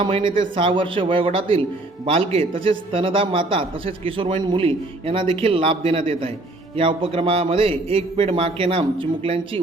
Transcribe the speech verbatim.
महिने ते सहा वर्ष वयोगटातील बालके तसेच स्तनदा माता तसेच किशोरवयीन मुली यांना देखील लाभ देण्यात येत आहे। या उपक्रमामध्ये एक पेड माँ के नाम चिमुकल्यांची